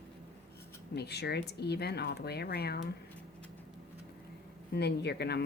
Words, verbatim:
Make sure it's even all the way around. And then you're gonna